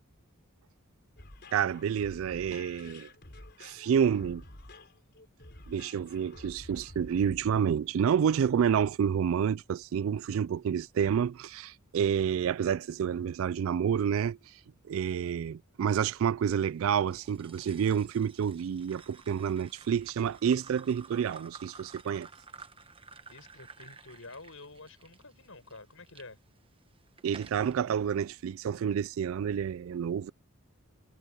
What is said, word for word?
Cara, beleza. É... Filme. Deixa eu ver aqui os filmes que eu vi ultimamente. Não vou te recomendar um filme romântico, assim, vamos fugir um pouquinho desse tema. É, apesar de ser seu aniversário de namoro, né? É, mas acho que uma coisa legal, assim, para você ver, é um filme que eu vi há pouco tempo na Netflix, chama Extraterritorial. Não sei se você conhece. Extraterritorial, eu acho que eu nunca vi não, cara. Como é que ele é? Ele tá no catálogo da Netflix, é um filme desse ano, ele é novo.